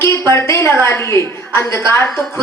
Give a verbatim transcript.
के पर्दे लगा लिए, अंधकार तो खुद